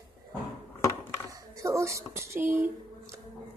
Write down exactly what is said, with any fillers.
So, three